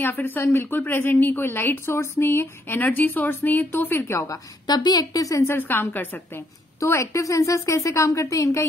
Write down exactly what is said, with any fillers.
या फिर सन बिल्कुल प्रेजेंट नहीं, कोई लाइट सोर्स नहीं है, एनर्जी सोर्स नहीं है, तो फिर क्या होगा, तब भी एक्टिव सेंसर्स काम कर सकते हैं। तो एक्टिव सेंसर्स कैसे काम करते हैं, इनका